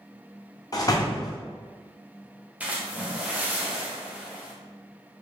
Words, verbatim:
(no speech)